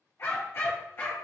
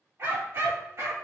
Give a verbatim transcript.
(no speech)